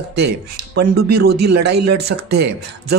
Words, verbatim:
सकते हैं, पनडुब्बी रोधी लड़ाई लड़ सकते हैं।